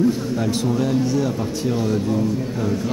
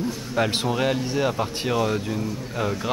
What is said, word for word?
Elles sont réalisées à partir d'une euh,